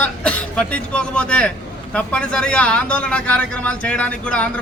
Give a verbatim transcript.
పట్టించుకోకపోతే తప్పనిసరిగా ఆందోళన కార్యక్రమాలు చేయడానికి కూడా ఆంధ్ర